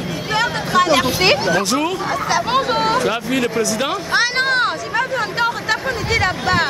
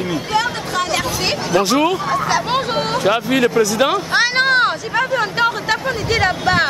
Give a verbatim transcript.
Peur de traverser. Bonjour. Ah, ça, bonjour. Tu as vu le président? Ah non, j'ai pas vu encore. On était là-bas.